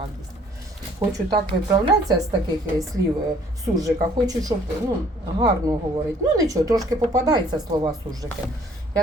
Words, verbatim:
Хочу так виправлятися з таких слів суржика. Хочу, щоб ну, гарно говорити. Ну нічого, трошки попадаються слова суржики.